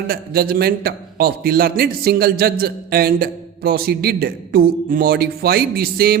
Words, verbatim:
judgment of the learned single judge and proceeded to modify the same